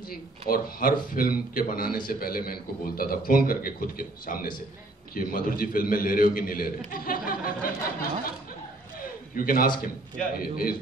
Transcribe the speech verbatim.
जी। और हर फिल्म के बनाने से पहले मैं इनको बोलता था फोन करके खुद के सामने से कि मधुर जी फिल्म में ले रहे हो कि नहीं ले रहे। You can ask him.